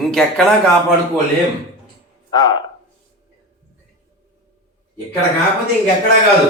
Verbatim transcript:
ఇంకెక్కడా కాపాడుకోలేం. ఎక్కడ కాకపోతే ఇంకెక్కడా కాదు.